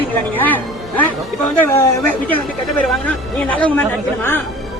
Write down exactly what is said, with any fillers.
நீங்க இப்ப வந்து விஜய் வந்து கெட்ட பேர் வாங்கினா நீங்க நல்லவங்க மேல நினைக்கணுமா?